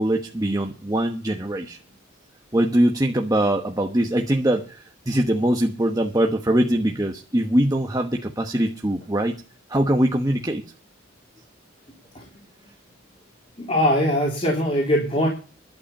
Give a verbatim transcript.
knowledge beyond one generation. What do you think about about this? I think that this is the most important part of everything because if we don't have the capacity to write, how can we communicate? Oh, yeah, that's definitely a good point.